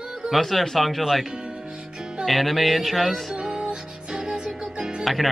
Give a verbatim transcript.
Most of their songs are like anime intros. I can